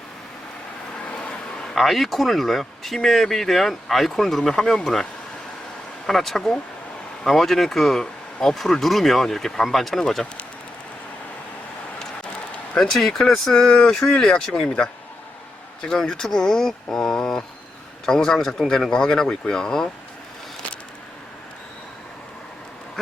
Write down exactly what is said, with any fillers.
아이콘을 눌러요. 티맵에 대한 아이콘을 누르면 화면 분할 하나 차고, 나머지는 그 어플을 누르면 이렇게 반반 차는 거죠. 벤츠 E클래스 휴일 예약 시공입니다. 지금 유튜브 어, 정상 작동되는 거 확인하고 있고요.